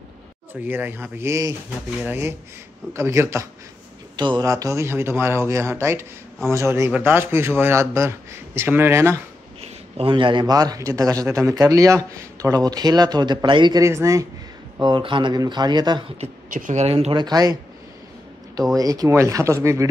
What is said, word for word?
तो ये रहा यहाँ पे, ये यहाँ पे ये रहा, ये कभी गिरता। तो रात हो गई, अभी तो हमारा हो गया यहाँ टाइट, अब मुझे और नहीं बर्दाश्त पूरी सुबह रात भर इस कमरे में रहना। तो हम जा रहे हैं बाहर, जितना कर सकते थे हमने कर लिया, थोड़ा बहुत खेला, थोड़ी देर पढ़ाई भी करी इसने, और खाना भी हमने खा लिया था, चिप्स वगैरह हमने थोड़े खाए। तो एक ही मोबाइल था तो उसमें वीडियो